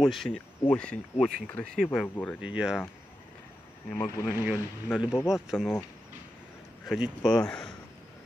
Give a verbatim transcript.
Осень очень красивая в городе. Я не могу на нее налюбоваться, но ходить по